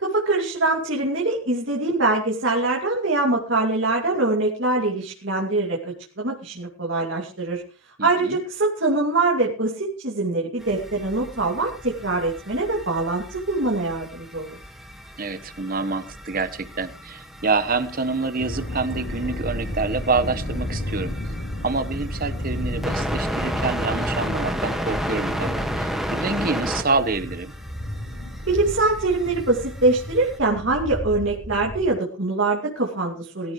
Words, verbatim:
Kafa karıştıran terimleri izlediğim belgesellerden veya makalelerden örneklerle ilişkilendirerek açıklamak işini kolaylaştırır. Hı hı. Ayrıca kısa tanımlar ve basit çizimleri bir deftere not almak tekrar etmene ve bağlantı kurmana yardımcı olur. Evet, bunlar mantıklı gerçekten. Ya hem tanımları yazıp hem de günlük örneklerle bağdaştırmak istiyorum. Ama bilimsel terimleri basitleştirirken yanlış anlamaktan korkuyorum bir de. Bu dengeyi nasıl sağlayabilirim? Bilimsel terimleri basitleştirirken hangi örneklerde ya da konularda kafanda soru